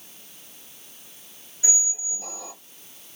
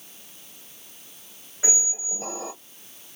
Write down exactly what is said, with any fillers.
(no speech)